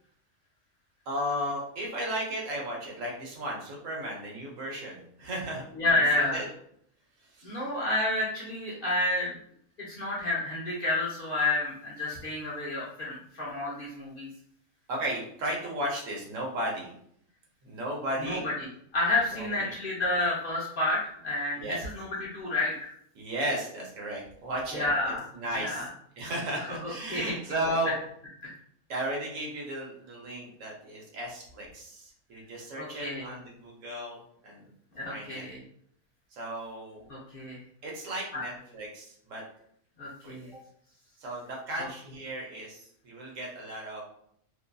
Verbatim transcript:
Uh, if I like it, I watch it. Like this one, Superman, the new version. Yeah, You seen yeah. it? No, I actually I it's not Hen- Henry Cavill, so I'm just staying away of- from from all these movies. Okay, try to watch this. Nobody, nobody, Nobody. I have seen nobody. actually the first part, and this is Yes, Nobody too, right? yes, that's correct. Watch it. Yeah, It's yeah. nice. Okay. So I already gave you the the link that is Sflix. You just search it Okay. on the Google and find it. Okay. So Okay. it's like Ah, Netflix, but for okay. kids. So the catch Okay. here is you will get a lot of